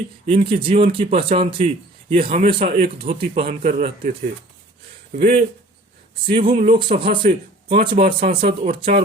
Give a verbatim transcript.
इनकी जीवन की पहचान थी। ये हमेशा एक धोती पहनकर रहते थे। वे सिंहभूम लोकसभा से पांच बार सांसद और चार